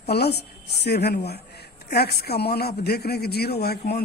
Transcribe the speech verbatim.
Plus seven Y. X का मान आप देख रहे हैं कि जीरो, वाई का मान